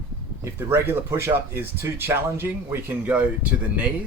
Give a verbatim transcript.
If the regular push-up is too challenging, we can go to the knees.